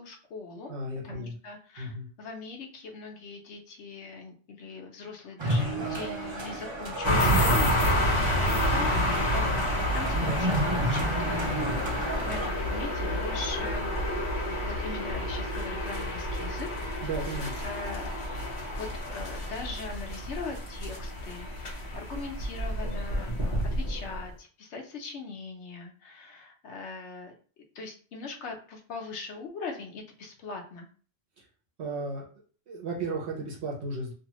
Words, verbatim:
школу, А, я потому понял. что Мгм. в Америке многие дети или взрослые даже люди не закончили школу, и там тебя уже учат, э, двумя предметами больше, вот именно сейчас говорю про английский язык, Да-да-да. э, вот, э, даже анализировать тексты, аргументированно, э, отвечать, писать сочинения. Э, и то есть немножко пов повыше уровень, и это бесплатно. А, э, во-первых, это бесплатно уже